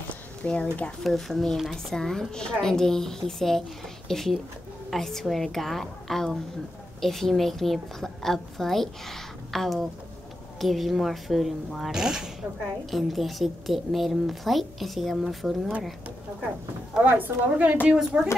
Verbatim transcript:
barely got food for me and my son. Okay. And then he said, if you, I swear to God, I will, if you make me a, pl a plate, I will give you more food and water. Okay. And then she did, made him a plate, and she got more food and water. Okay. All right, so what we're going to do is we're going to